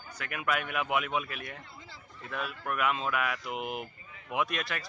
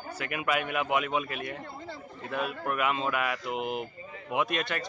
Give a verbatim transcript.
Second prize मिला volleyball के लिए। इधर प्रोग्राम हो रहा है तो बहुत ही अच्छा